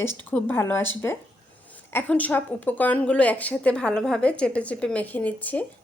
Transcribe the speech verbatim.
Test খুব ভালো আসবে। এখন সব উপকরণগুলো একসাথে ভালোভাবে চেপে চেপে মেখে নিচ্ছি।